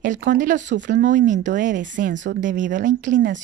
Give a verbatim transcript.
El cóndilo sufre un movimiento de descenso debido a la inclinación